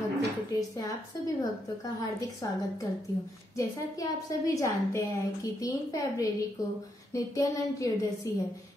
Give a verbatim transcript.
भक्ति कुटीर से आप सभी भक्तों का हार्दिक स्वागत करती हूँ। जैसा कि आप सभी जानते हैं कि तीन फरवरी को नित्यानंद त्रयोदशी है।